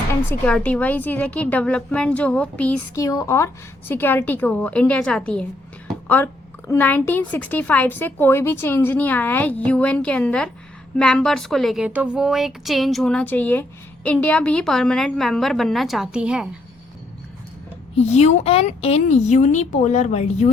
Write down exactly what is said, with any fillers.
And security, वही चीज़ है कि डेवलपमेंट जो हो पीस की हो और सिक्योरिटी को हो, इंडिया चाहती है। और नाइनटीन सिक्सटी फाइव से कोई भी चेंज नहीं आया है यूएन के अंदर मेंबर्स को लेके, तो वो एक चेंज होना चाहिए। इंडिया भी परमानेंट मेंबर बनना चाहती है। यूएन इन यूनिपोलर वर्ल्ड,